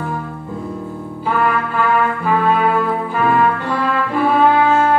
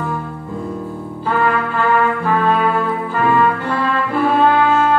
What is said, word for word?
(no speech)